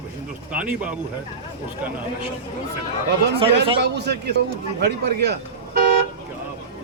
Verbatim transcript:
हिंदुस्तानी बाबू है, उसका नाम है शंकर। बाबू से किस भाड़ी पर गया?